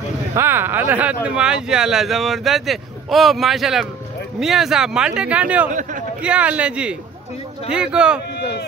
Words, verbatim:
हाँ अल्लाह माशाल्लाह जबरदस्त है। ओ माशाल्लाह मियाँ साहब माल्टे खाने हो, क्या हाल है जी, ठीक हो?